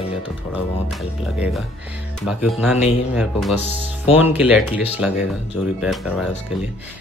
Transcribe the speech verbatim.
तो थोड़ा बहुत हेल्प लगेगा, बाकी उतना नहीं है मेरे को, बस फ़ोन के लिए एटलीस्ट लगेगा जो रिपेयर करवाया उसके लिए।